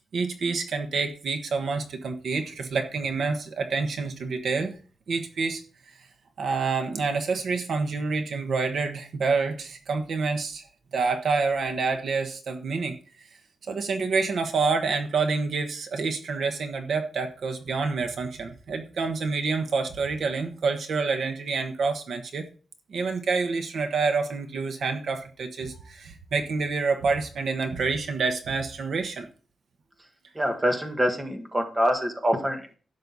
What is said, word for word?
Each piece can take weeks or months to complete, reflecting immense attention to detail. Each piece um, and accessories from jewelry to embroidered belt complements the attire and add layers of meaning. So this integration of art and clothing gives Eastern dressing a depth that goes beyond mere function. It becomes a medium for storytelling, cultural identity, and craftsmanship. Even casual Eastern attire often includes handcrafted touches, making the wearer a participant in a tradition that spans generation. Yeah, Western dressing, in contrast, is often